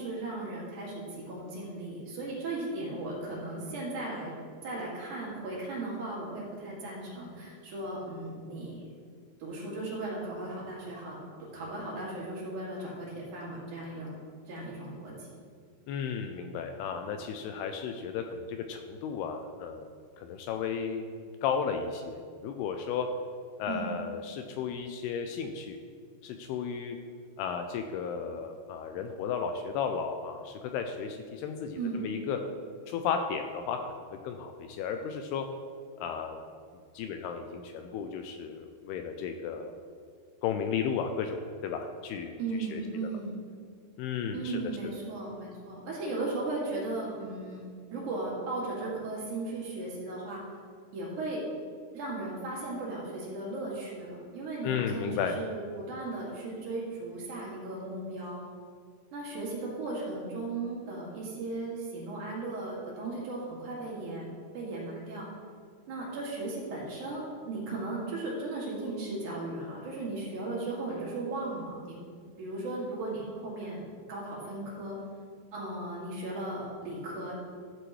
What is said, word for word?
是让人开始急功近利。所以这一点我可能现在来再来看回看的话，我会不太赞成说，嗯，你读书就是为了考个好大学，好考个好大学就是为了找个铁饭碗这样一种这样一种逻辑。嗯，明白啊。那其实还是觉得可能这个程度啊，呃，可能稍微高了一些。如果说嗯。呃是出于一些兴趣，是出于啊、这个啊、人活到老学到老啊，时刻在学习提升自己的这么一嗯。个出发点的话，可能会更好一些，而不是说啊、基本上已经全部就是为了这个功名利禄啊，各种对吧？去去学嗯习的了。嗯。嗯，是的，嗯，没是的。错没错。而且有的时候会觉得，嗯，如果抱着这颗心去学习的话，也会让人发现不了学习的乐趣了。因为你好嗯，像只是明白。不断地去追逐下一个目标，那学习的过程中的一些喜怒哀乐的东西就很快被掩被掩埋掉。那这学习本身，你可能就是真的是应试教育哈，就是你学了之后你就是忘了。你比如说如果你后面高考分科，呃，你学了理科